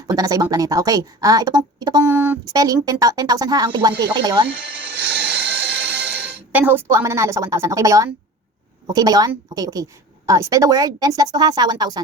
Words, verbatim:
punta na sa ibang planeta. Okay, uh, ito pong, ito pong spelling, ten thousand ha, ang tig one K. Okay ba yun? ten host po ang mananalo sa one thousand. Okay ba yun? Okay ba yun? Okay, okay. Uh, spell the word, ten slots to ha sa one thousand.